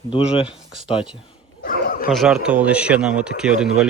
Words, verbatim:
Дуже кстати. Пожартували ще нам отакий один валік.